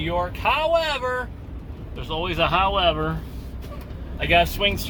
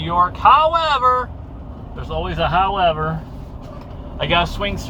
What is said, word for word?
York. However, there's always a however. I got to swing through